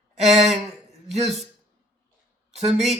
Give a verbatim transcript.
And just to me,